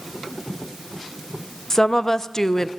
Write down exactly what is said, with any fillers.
Some of us do it